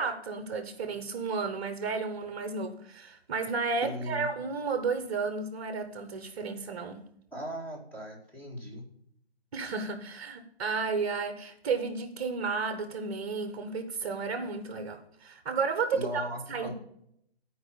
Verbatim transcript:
tanta diferença, um ano mais velho, um ano mais novo. Mas na época Sim. era um ou dois anos, não era tanta diferença, não. Ah, tá, entendi. Ai, ai. Teve de queimada também, competição, era muito legal. Agora eu vou ter que dar uma Nossa. saída.